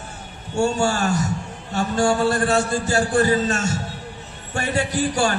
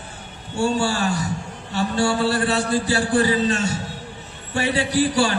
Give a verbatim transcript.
ও মা, আপনি আমার লাগে রাজনীতি আর করেন না। এটা কি কন?